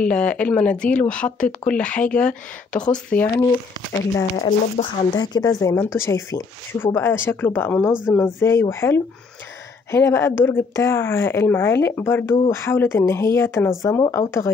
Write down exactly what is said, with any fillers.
المناديل وحطت كل حاجة تخص يعني المطبخ عندها كده زي ما انتوا شايفين. شوفوا بقى شكله بقى منظم ازاي وحلو. هنا بقى الدرج بتاع المعالق برضو حاولت ان هي تنظمه او تغيره